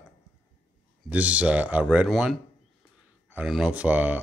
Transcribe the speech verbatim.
This is a, a red one. I don't know if uh,